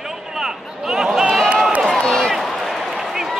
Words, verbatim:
Joukkola!